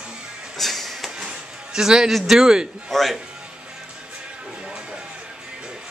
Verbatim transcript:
Just man, just do it. All right.